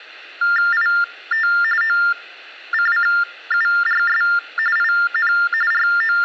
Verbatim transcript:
(no speech)